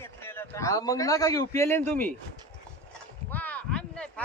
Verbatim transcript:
मग नका घेऊ पेले तुम्ही.